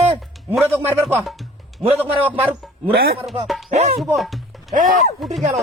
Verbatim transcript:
মুড়ে তোকে মারবার ক মুড়ে তোকে মারে মারু মুড়ে মারু ক এ শুভ এ কুটি গেল